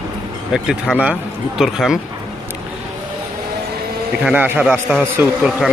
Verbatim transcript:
একটি থানা উত্তরখান। এখানে আসার রাস্তা হচ্ছে উত্তরখান